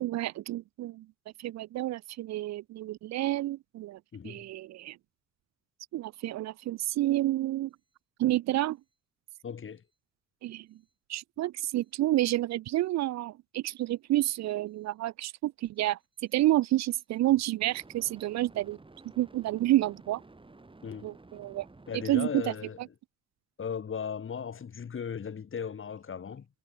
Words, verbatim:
Ouais, donc on a fait Wadda, on a fait les, les Mylènes, on a Mhm. fait, on a fait, on a fait aussi hum, Nidra. Ok. Et je crois que c'est tout, mais j'aimerais bien euh, explorer plus euh, le Maroc. Je trouve qu'il y a, c'est tellement riche et c'est tellement divers que c'est dommage d'aller toujours dans le même endroit. Mhm. Donc, euh, ouais. Bah Et toi, déjà, du coup, t'as fait euh, quoi? euh, bah, moi, en fait, vu que j'habitais au Maroc avant,